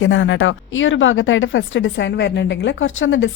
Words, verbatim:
ാണ് കേട്ടോ. ഈ ഒരു ഭാഗത്തായിട്ട് ഫസ്റ്റ് ഡിസൈൻ വരുന്നുണ്ടെങ്കിൽ കുറച്ചൊന്ന്